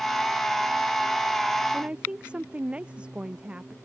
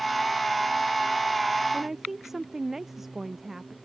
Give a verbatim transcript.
And I think something nice is going to happen.